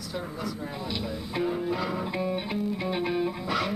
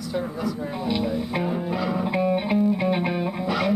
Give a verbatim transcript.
Started listening one day.